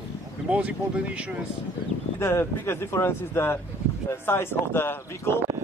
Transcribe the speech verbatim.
The most important issue is the biggest difference is the size of the vehicle.